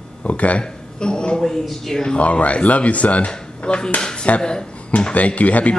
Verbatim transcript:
Okay? Always, Jeremiah. All right. Love you, son. Love you too. Thank you. Happy